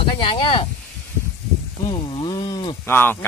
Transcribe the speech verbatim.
cả nhà nha. Uhm. Ngon.